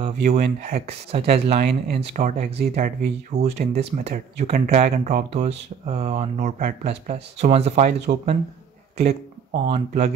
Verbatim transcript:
uh, view in hex, such as line inst.exe that we used in this method. You can drag and drop those uh, on Notepad plus plus. So once the file is open, click on plugin